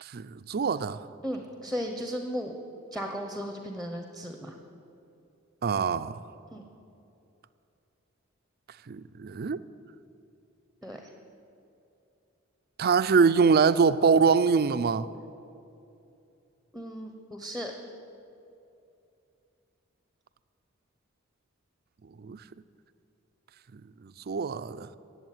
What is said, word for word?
纸做的嗯，所以就是木加工之后就变成了纸嘛。啊，嗯，纸，对，它是用来做包装用的吗？嗯，不是，不是，纸做的。